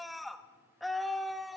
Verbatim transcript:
(no speech)